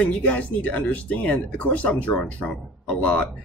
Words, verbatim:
And you guys need to understand, of course I'm drawing Trump a lot,